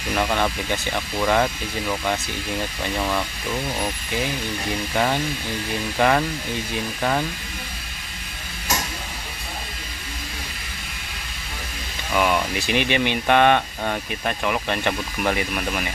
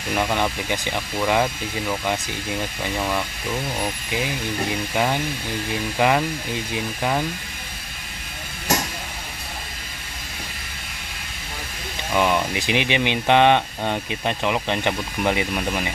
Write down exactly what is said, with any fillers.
Gunakan aplikasi akurat, izin lokasi, izinkan sepanjang waktu. Oke, izinkan, izinkan, izinkan. Oh, di sini dia minta uh, kita colok dan cabut kembali teman-teman ya.